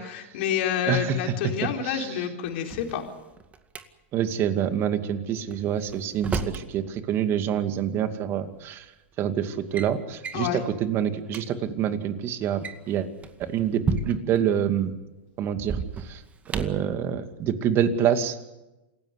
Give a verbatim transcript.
Mais euh, l'Atonium, là, je le connaissais pas. Ok, bah, Mannequin Peace, oui, voilà, c'est aussi une statue qui est très connue. Les gens, ils aiment bien faire, euh, faire des photos là. Juste à Ouais. côté de Mannequin, juste à côté de Mannequin Peace, il y a, il y a une des plus belles, euh, comment dire, euh, des plus belles places